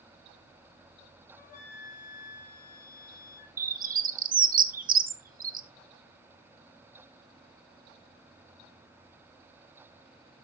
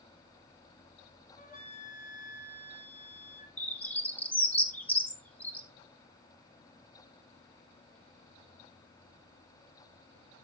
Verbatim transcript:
(no speech)